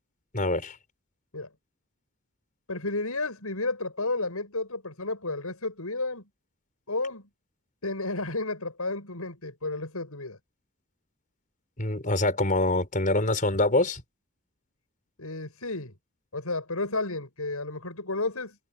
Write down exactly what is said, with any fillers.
A ver. Mira, ¿preferirías vivir atrapado en la mente de otra persona por el resto de tu vida o tener a alguien atrapado en tu mente por el resto de tu vida? Mm, O sea, como tener una segunda voz. Eh, sí, o sea, pero es alguien que a lo mejor tú conoces